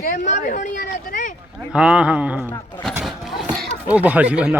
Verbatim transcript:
ਗੇਮਾਂ ਵੀ ਹੋਣੀਆਂ ਨੇ ਉਧਰੇ। ਹਾਂ ਹਾਂ ਹਾਂ ਉਹ ਬਾਜੀ ਬੰਦਾ